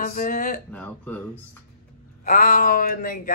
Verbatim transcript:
Have it. Now closed. Oh, and they got